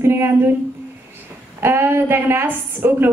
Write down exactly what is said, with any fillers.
kunnen gaan doen. Uh, daarnaast ook nog